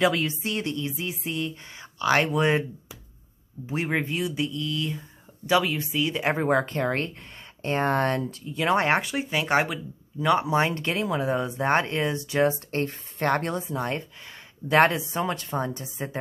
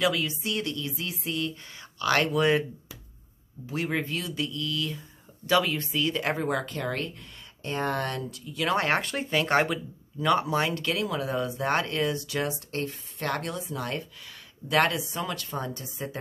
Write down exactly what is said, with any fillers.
W C, the E Z C. I would, we reviewed the E W C, the Everywhere Carry. And, you know, I actually think I would not mind getting one of those. That is just a fabulous knife. That is so much fun to sit there.